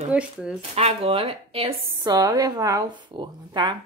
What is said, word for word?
Gostoso. Agora é só levar ao forno, tá?